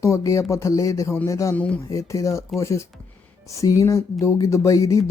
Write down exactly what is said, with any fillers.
ਤੋਂ ਅੱਗੇ ਆਪਾਂ ਥੱਲੇ ਦਿਖਾਉਂਦੇ ਤੁਹਾਨੂੰ ਇੱਥੇ ਦਾ ਕੁਛ ਸੀਨ ਜੋ ਕਿ ਦੁਬਈ ਦੀ